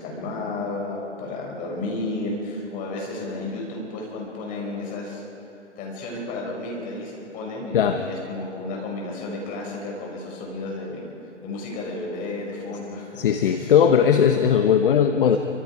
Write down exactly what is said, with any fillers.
calmada, para dormir, o a veces en en YouTube, pues, pon ponen esas canciones para dormir que dicen ponen, y Claro. es como una combinación de clásica con esos sonidos de de música de bebé de fondo. Sí, sí. No, pero eso es eso es muy bueno. Bueno,